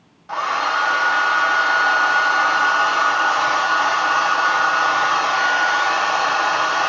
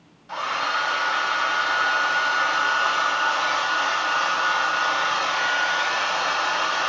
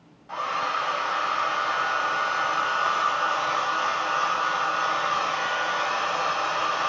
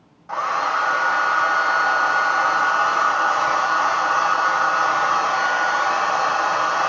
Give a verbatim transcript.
(no speech)